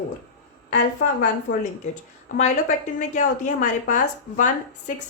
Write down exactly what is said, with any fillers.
Four, alpha one four linkage. माइलोपेक्टिन में क्या होती है हमारे पास वन सिक्स